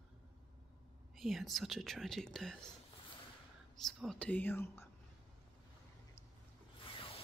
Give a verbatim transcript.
He had such a tragic death. He was far too young.